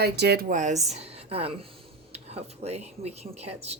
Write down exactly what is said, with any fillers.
What I did was, um, hopefully we can catch